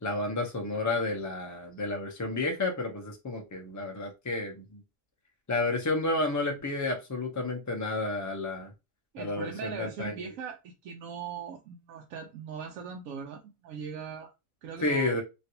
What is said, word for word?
la banda sonora de la, de la versión vieja, pero pues es como que la verdad que la versión nueva no le pide absolutamente nada a la, a El la problema de versión la de versión antaño. vieja es que no, no está, no avanza tanto, ¿verdad? No llega, creo que Sí, no.